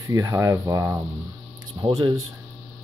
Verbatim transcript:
you have um, some hoses,